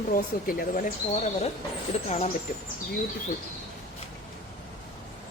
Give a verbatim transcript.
റോസും ഒക്കെ ഇല്ല, അതുപോലെ ഫോർ എവർ ഇത് കാണാൻ പറ്റും. ബ്യൂട്ടിഫുൾ.